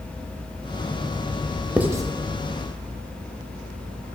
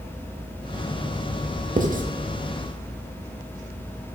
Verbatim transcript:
(no speech)